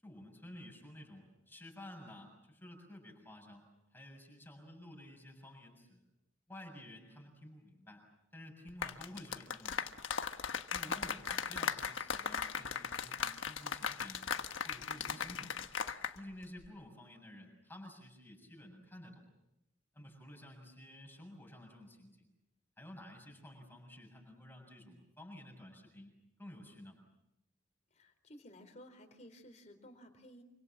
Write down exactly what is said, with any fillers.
就我们村里说那种吃饭啦，就说的特别夸张，还有一些像问路的一些方言词，外地人他们听不明白，但是听了都会觉得很有估计那些不懂方言的人，他们其实也基本能看得懂。那么除了像一些生活上的这种情景，还有哪一些创意方式，它能够让这种方言的短视频更有趣呢？具体来说，还可以试试动画配音。